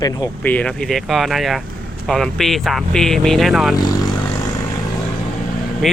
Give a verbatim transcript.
เป็นหกปีนะพี่เล็กก็น่าจะสองสามปีสามปีมีแน่นอน